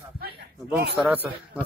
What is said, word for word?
Будем стараться